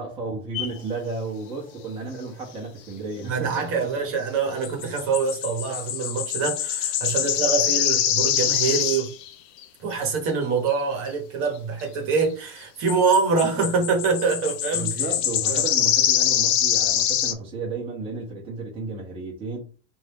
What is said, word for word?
وفي جون اتلغى، وبص كنا هنعمل لهم حفله هناك في اسكندريه. مدعكه يا باشا. انا انا كنت خايف قوي يا اسطى والله العظيم من الماتش ده عشان اتلغى فيه الحضور الجماهيري، وحسيت ان الموضوع قالب كده بحته ايه، في مؤامره. فاهم بالظبط. وخاصه ان ماتشات الاهلي والمصري على ماتشات تنافسيه دايما، لان الفرقتين فرقتين جماهيريتين